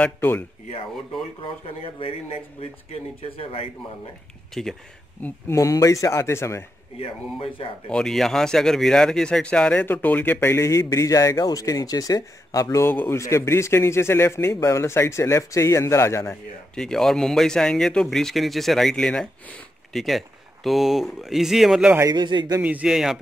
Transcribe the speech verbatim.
Toll या वो toll cross करने के बाद वेरी नेक्स्ट ब्रिज के नीचे से राइट मारना है। ठीक है, मुंबई से आते समय या मुंबई से आते और यहाँ से अगर विरार की साइड से आ रहे हैं तो टोल के पहले ही ब्रिज आएगा, उसके नीचे से आप लोग उसके ब्रिज के नीचे से लेफ्ट नहीं मतलब साइड से लेफ्ट से ही अंदर आ जाना है। ठीक है, और मुंबई से आएंगे तो ब्रिज के नीचे से राइट लेना है। ठीक है, तो इजी है, मतलब हाईवे से एकदम इजी है यहाँ पे।